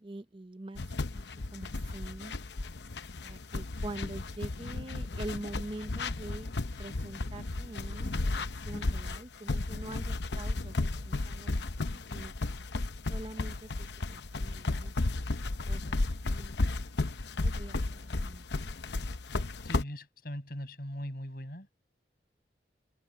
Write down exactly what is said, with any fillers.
y, y más adelante como sueño, para que cuando llegue el momento de presentarte en una situación real, que no, que no haya estado representando nada, sino solamente te quedas cosas. Sí, es justamente una opción muy muy buena.